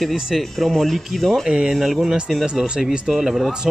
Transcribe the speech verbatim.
que dice cromo líquido. En algunas tiendas los he visto, la verdad son